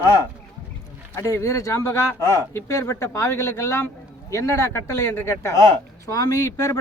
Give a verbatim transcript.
அடே வீர ஜாம்பகா, இப்பேற்பட்ட பாவிகளுக்கெல்லாம் என்னடா கட்டளை என்று கேட்டார். சுவாமி, இப்பேற்பட்ட